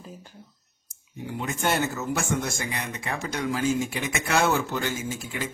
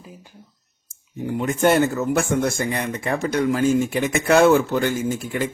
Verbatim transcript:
அப்படின்றோம். நீங்க முடிச்சா எனக்கு ரொம்ப சந்தோஷங்க. அந்த கேபிட்டல் மணி இன்னைக்கு கிடைக்காத ஒரு பொருள் இன்னைக்கு கிடைக்க